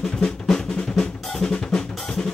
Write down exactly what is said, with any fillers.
(no speech)